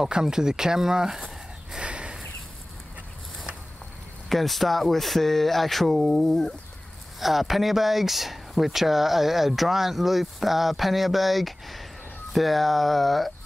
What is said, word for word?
I'll come to the camera. Going to start with the actual uh, pannier bags, which are a, a Dryant Loop uh, pannier bag. They are